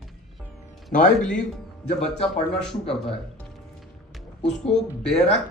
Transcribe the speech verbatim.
now I believe जब बच्चा पढ़ना शुरू करता है उसको बेरक